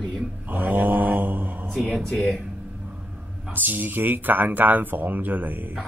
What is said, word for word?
片，哦，借一借，自己間間房出嚟，間